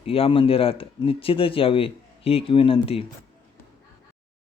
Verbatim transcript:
या मंदिरात निश्चितच यावे ही एक विनंती.